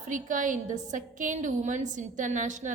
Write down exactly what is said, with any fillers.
Africa in the second Women's International